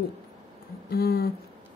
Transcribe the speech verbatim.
嗯。